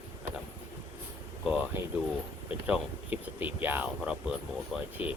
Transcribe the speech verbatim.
นะครับก็ให้ดูเป็นช่องคลิปสตรีมยาวเราเปิดโหมดร้อยชีพ